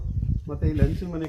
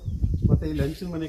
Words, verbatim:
ಮತ್ತು ಇಲ್ಲಿ ಹಂಚಿನ ಮನೆ